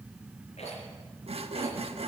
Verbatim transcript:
(no speech)